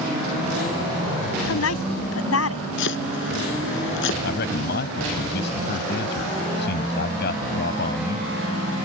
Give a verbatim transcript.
How nice that is. I reckon my misinterpretation seems I've got the drop on you.